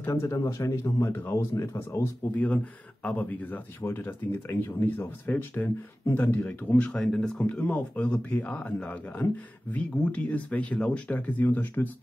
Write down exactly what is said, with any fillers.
Das Ganze dann wahrscheinlich nochmal draußen etwas ausprobieren, aber wie gesagt, ich wollte das Ding jetzt eigentlich auch nicht so aufs Feld stellen und dann direkt rumschreien, denn es kommt immer auf eure P A-Anlage an, wie gut die ist, welche Lautstärke sie unterstützt